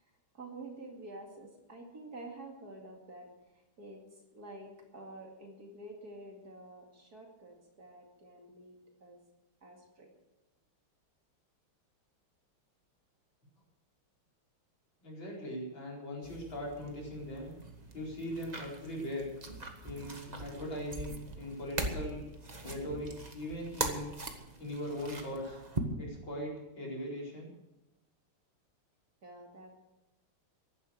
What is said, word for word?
Cognitive biases. I think I have heard of that. It's like our integrated uh, shortcuts that can lead us astray. Exactly, and once you start noticing them, you see them everywhere in advertising, in political rhetoric, even in, in your own thoughts. It's quite a revelation. Yeah, that